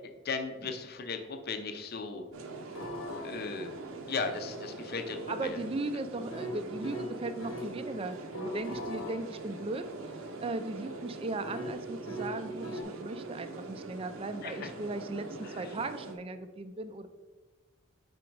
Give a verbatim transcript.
Dann wirst du von der Gruppe nicht so, äh, ja, das das gefällt der Gruppe Aber die dann. Lüge ist doch äh, die Lüge gefällt mir noch viel weniger. Denke ich, die denkt, ich bin blöd, äh, die lügt mich eher an, als mir zu sagen: „Du, ich möchte einfach nicht länger bleiben, weil ich vielleicht die letzten zwei Tage schon länger geblieben bin“ oder